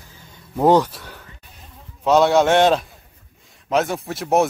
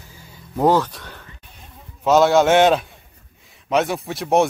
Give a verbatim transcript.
Morto. Fala, galera. Mais um futebolzinho.